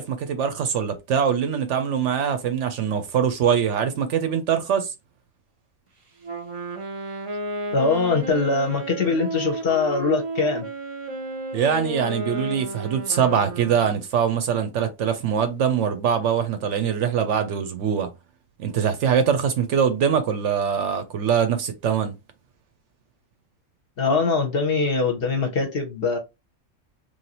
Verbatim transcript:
في مكاتب ارخص ولا بتاع، قول لنا نتعاملوا معاها فاهمني عشان نوفره شويه. عارف مكاتب انت ارخص؟ اه، انت المكاتب اللي انت شفتها قالوا لك كام؟ يعني يعني بيقولوا لي في حدود سبعة كده، هندفعوا مثلا تلات آلاف مقدم وأربعة بقى واحنا طالعين الرحلة بعد أسبوع. أنت شايف في حاجات أرخص من كده قدامك ولا كلها نفس التمن؟ اه، انا قدامي قدامي مكاتب